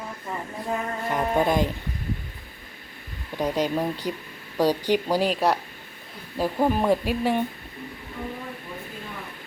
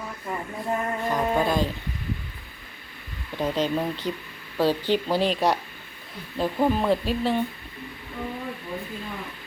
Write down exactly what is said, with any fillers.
ขาดไม่ได้ขาดบ่ได้บ่ได้ได้เมืองคลิปเปิดคลิปมื้อนี้ก็ได้ความมืดนิดนึงโอ้ยฝนพี่น้อง